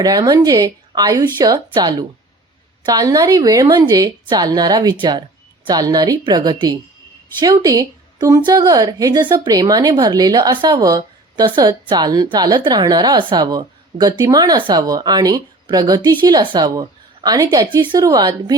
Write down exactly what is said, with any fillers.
घड्याळ म्हणजे आयुष्य चालू. चालणारी वेळ म्हणजे चालणारा विचार, चालणारी प्रगती. शेवटी तुमचं घर हे जसं प्रेमाने भरलेलं असावं तसंच चाल चालत राहणारं असावं, गतिमान असावं आणि प्रगतिशील असावं. आणि त्याची सुरुवात